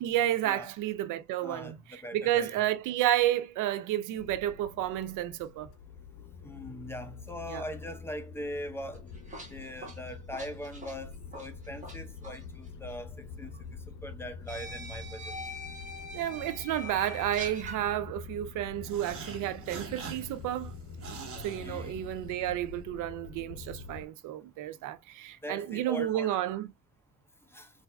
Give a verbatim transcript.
T I is Yeah, actually the better uh, one the better because version. uh, T I uh, gives you better performance than Super. Mm, yeah, so Yeah. I just like the wa- the the Thai one was so expensive, so I choose the sixteen sixty Super that lies in my budget. Um, it's not bad. I have a few friends who actually had ten fifty Super. So, you know, even they are able to run games just fine. So there's that. That's And, the you know, old moving model. on.